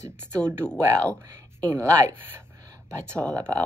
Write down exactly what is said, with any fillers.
to still do well in life. But it's all about